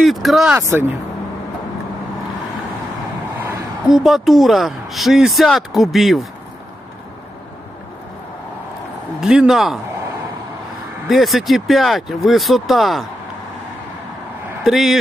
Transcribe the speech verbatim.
Красень. Кубатура шістдесят кубів. Длина десять і п'ять, висота три